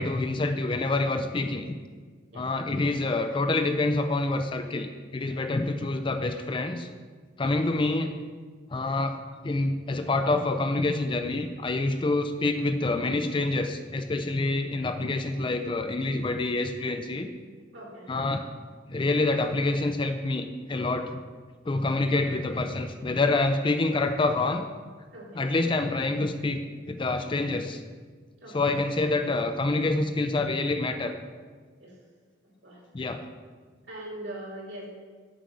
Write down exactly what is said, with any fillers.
to incentive whenever you are speaking. Uh, it is uh, totally depends upon your circle. It is better to choose the best friends. Coming to me, uh, in as a part of a communication journey, I used to speak with uh, many strangers, especially in the applications like uh, English Buddy, Ace Fluency. Uh, Really, that applications help me a lot to communicate with the persons. Whether I am speaking correct or wrong, at least I am trying to speak with the strangers. So I can say that uh, communication skills are really matter. Yes, of course. Yeah. And uh, yes,